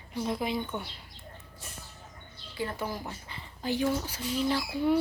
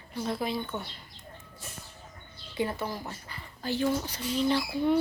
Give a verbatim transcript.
Ang gagawin ko, kinatumban ay yung salina ko.